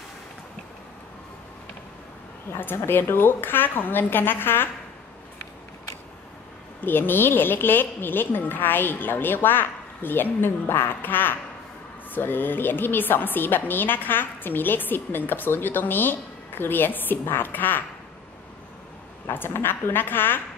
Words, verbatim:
เราจะมาเรียนรู้ค่าของเงินกันนะคะเหรียญนี้เหรียญเล็กๆมีเลขหนึ่งไทยเราเรียกว่าเหรียญหนึ่งบาทค่ะส่วนเหรียญที่มีสองสีแบบนี้นะคะจะมีเลขสิบ หนึ่งกับศูนย์อยู่ตรงนี้คือเหรียญสิบบาทค่ะเราจะมานับดูนะคะ